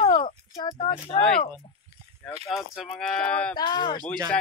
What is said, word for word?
Shout out bro. Shout out sa mga boys.